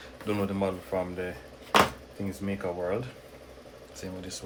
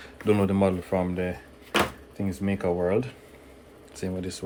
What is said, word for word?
Download the model from the Things Maker World. Same with this